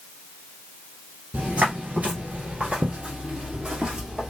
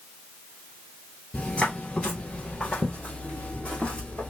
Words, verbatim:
(no speech)